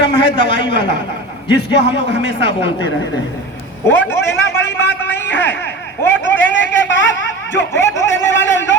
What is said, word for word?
है दवाई वाला, जिसको हम लोग हमेशा बोलते रहते हैं। वोट देना बड़ी बात नहीं है, वोट देने के बाद जो वोट देने वाले लोग